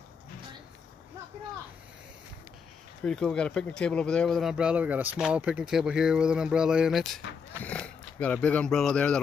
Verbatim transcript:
Knock it off. Pretty cool. We got a picnic table over there with an umbrella. We got a small picnic table here with an umbrella in it. We got a big umbrella there that